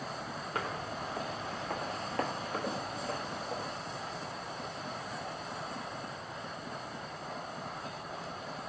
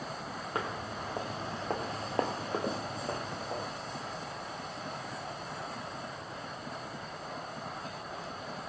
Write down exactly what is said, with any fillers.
(no speech)